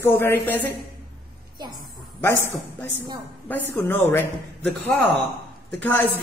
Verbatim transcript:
Go very fast? Yes. Bicycle. Bicycle. No. Bicycle, no, right? The car. The car is